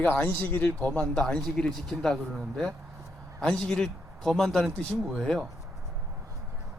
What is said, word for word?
우리가 안식일을 범한다, 안식일을 지킨다 그러는데 안식일을 범한다는 뜻이 뭐예요?